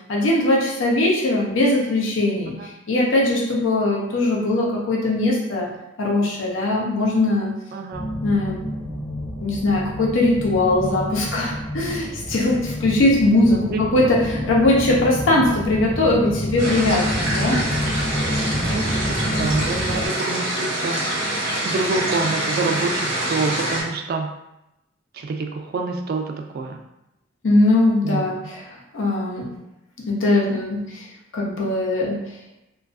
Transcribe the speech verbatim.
один-два часа вечера без отвлечений. И опять же, чтобы тоже было какое-то место хорошее, да, можно, Ага. м, не знаю, какой-то ритуал запуска сделать, включить музыку, какое-то рабочее пространство приготовить себе приятное, да. Ну да, наверно, это лучше в другую комнату, за рабочий стол, потому что всё-таки кухонный стол- это такое. Ну М. да, ам, это, м, как бы